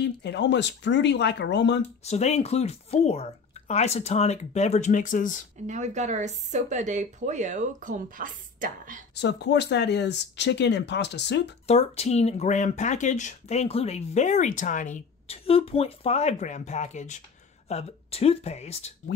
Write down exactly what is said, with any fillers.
and almost fruity-like aroma, so they include four isotonic beverage mixes. And now we've got our sopa de pollo con pasta. So of course that is chicken and pasta soup, thirteen gram package. They include a very tiny two point five gram package of toothpaste. We